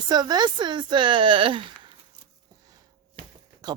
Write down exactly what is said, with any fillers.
So this is the